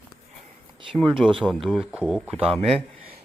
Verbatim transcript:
힘을 줘서 넣고 그 다음에